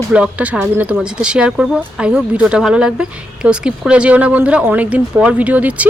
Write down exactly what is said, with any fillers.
ব্লগটা সারাদিনে তোমাদের সাথে শেয়ার করব। আই হোপ ভিডিওটা ভালো লাগবে, কেউ স্কিপ করে যেও না বন্ধুরা, অনেক দিন পর ভিডিও দিচ্ছি।